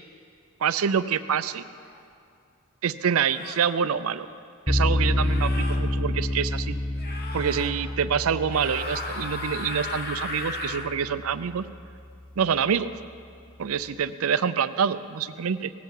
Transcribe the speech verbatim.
pase lo que pase, estén ahí, sea bueno o malo. Es algo que yo también me aplico mucho porque es que es así. Porque si te pasa algo malo y no, está, y no, tiene, y no están tus amigos, que eso es porque son amigos, no son amigos. Porque si te, te dejan plantado, básicamente.